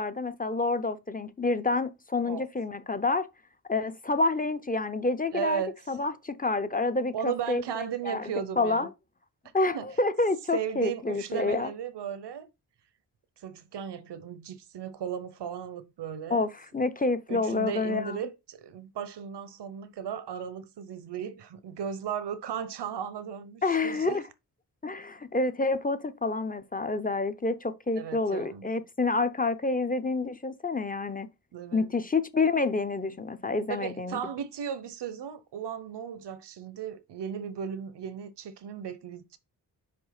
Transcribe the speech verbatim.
mesela Lord of the Rings birden sonuncu Of. filme kadar e, sabahleyin yani gece girerdik Evet. sabah çıkardık. Arada bir Onu köfte ben ekmek kendim yerdik yapıyordum ya. falan. Çok Sevdiğim keyifli bir şey ya. üçlemeleri böyle çocukken yapıyordum. Cipsimi, kolamı falan alıp böyle Of ne keyifli üçünü de oluyordur ya. indirip başından sonuna kadar aralıksız izleyip gözler böyle kan çanağına dönmüş. Evet Harry Potter falan mesela özellikle çok keyifli Evet olur. ya. Hepsini arka arkaya izlediğini düşünsene yani. Evet. Müthiş. Hiç bilmediğini düşün mesela Tabii izlemediğini tam düşün. bitiyor bir sezon. Ulan ne olacak şimdi? Yeni bir bölüm, yeni çekimim bekleyecek.